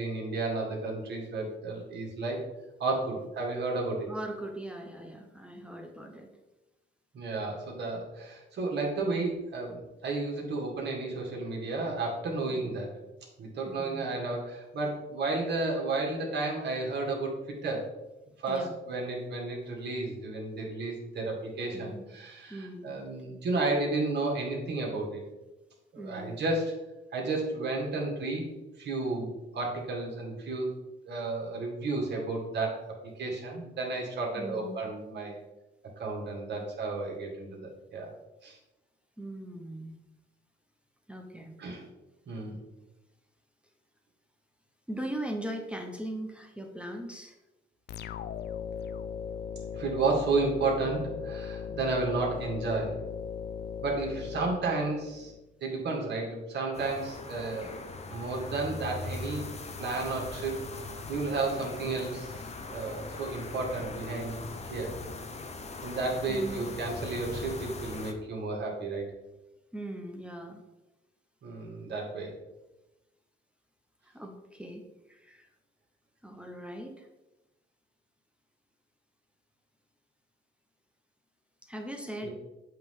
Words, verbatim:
in India and other countries where uh, is like Orkut. Have you heard about it? Or good. Yeah, yeah, yeah. I heard about it. Yeah, so the so like the way um, I use it to open any social media after knowing that. Without knowing I never. But while the while the time I heard about Twitter Yeah. first when it when it released when they released their application, Mm. Mm. um, you know I didn't know anything about it. I Mm. just I just went and read few articles and few uh, reviews about that application. Then I started Mm. open my account, and that's how I get into that. Yeah. Mm. Okay. Mm. Do you enjoy canceling your plans? If it was so important, then I will not enjoy. But if sometimes it depends, right? If sometimes uh, more than that any plan or trip, you will have something else uh, so important behind here. In that way, if you cancel your trip, it will make you more happy, right? Hmm. Yeah. Mm, that way. Okay. All right. Have you said